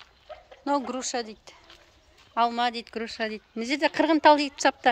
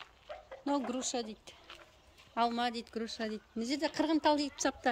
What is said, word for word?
мынау груша дейді алма дейді груша дейді мына жерде қырғын тал егіп тастапты